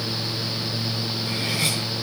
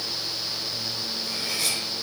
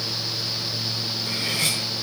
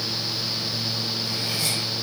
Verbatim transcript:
(no speech)